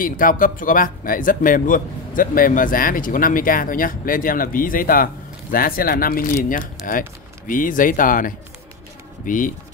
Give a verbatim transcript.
Xịn cao cấp cho các bác. Đấy, rất mềm luôn, rất mềm và giá thì chỉ có năm mươi k thôi nhá. Lên cho em là ví giấy tờ, giá sẽ là năm mươi nghìn nhá. Đấy, ví giấy tờ này, ví